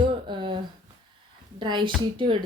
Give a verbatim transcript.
dry sheet